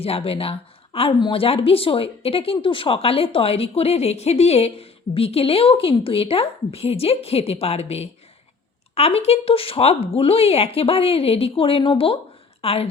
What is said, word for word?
যাবে না। আর মজার বিষয়, এটা কিন্তু সকালে তৈরি করে রেখে দিয়ে বিকেলেও কিন্তু এটা ভেজে খেতে পারবে। আমি কিন্তু সবগুলোই একেবারে রেডি করে নেব। আর